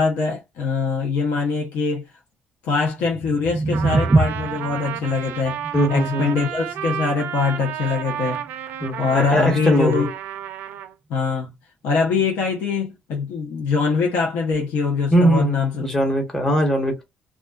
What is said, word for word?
बाद अ, ये मानिए कि फास्ट एंड फ्यूरियस के सारे पार्ट मुझे बहुत अच्छे लगे थे। हुँ, हुँ, हुँ। एक्सपेंडेबल्स के सारे पार्ट अच्छे लगे थे। हुँ, और ए अभी एक्शन जो मूवी। हाँ, और अभी एक आई थी जॉन विक, आपने देखी होगी, हुँ, उसका बहुत नाम हुँ। सुना। जॉन विक हाँ, जॉन विक।